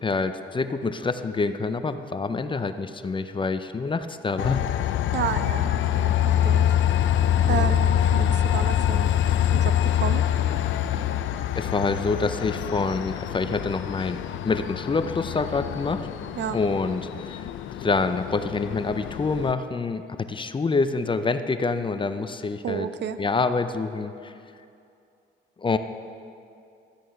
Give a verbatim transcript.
ja, halt sehr gut mit Stress umgehen können, aber war am Ende halt nichts für mich, weil ich nur nachts da war. Ja, ja, verstehe ich. Ähm, wie bist du damals zum zum Job gekommen? Es war halt so, dass ich von weil ich hatte noch meinen mittleren Schulabschluss da grad gemacht Ja. und dann wollte ich eigentlich mein Abitur machen, aber die Schule ist insolvent gegangen und dann musste ich Oh, halt okay. mir Arbeit suchen. Und